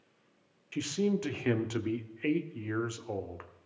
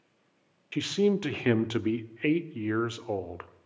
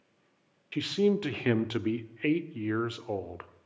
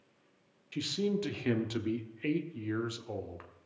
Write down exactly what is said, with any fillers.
She seemed to him to be eight years old.